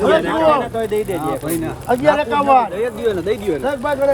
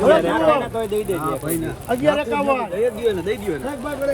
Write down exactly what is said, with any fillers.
દઈ દેજો અગિયાર એકાવન દઈ દો ને દઈ દો ને